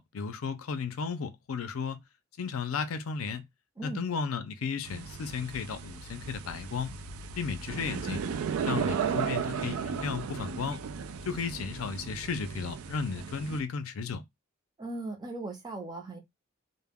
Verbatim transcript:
比如说靠近窗户，或者说经常拉开窗帘。那嗯，灯光呢，你可以选四千 K 到五千 K 的白光，避免直射眼睛。像每个方面都可以明亮不反光，就可以减少一些视觉疲劳，让你的专注力更持久。嗯，那如果下午啊很